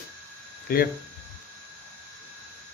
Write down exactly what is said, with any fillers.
Clear?